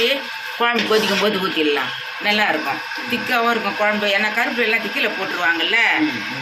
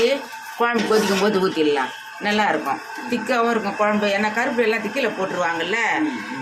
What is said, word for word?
குழம்பு கொதிக்கும் போது ஊற்றிடலாம். நல்லாயிருக்கும், திக்காகவும் இருக்கும் குழம்பு. ஏன்னா கருவேப்பிலை எல்லாம் திக்கில் போட்டுருவாங்கல்ல,